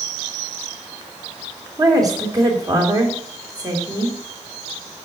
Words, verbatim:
"Where is the good, Father?" said he.